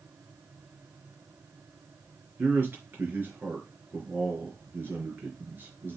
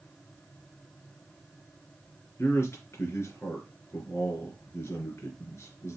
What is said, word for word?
Dearest to his heart of all his undertakings is